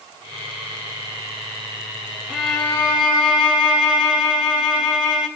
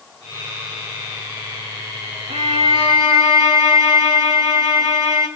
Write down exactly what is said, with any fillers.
(no speech)